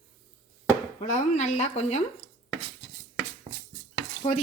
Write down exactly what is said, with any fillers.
இவ்வளவும் நல்லா கொஞ்சம்